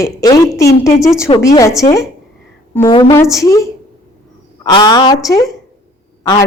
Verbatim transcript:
এই তিনটে যে ছবি আছে, মৌমাছি, আ আছে আর